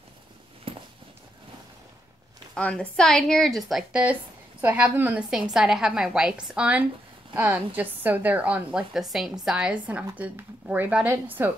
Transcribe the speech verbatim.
on the side here, just like this. So I have them on the same side. I have my wipes on, um, just so they're on like the same size and I don't have to worry about it. So